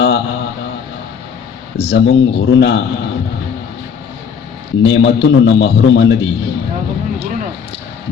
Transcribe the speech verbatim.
زمون غرونا نعمتونو نه محروم نه دي